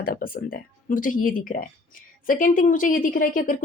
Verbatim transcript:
ज़्यादा पसंद है, मुझे ये दिख रहा है। सेकेंड थिंग मुझे ये दिख रहा है कि अगर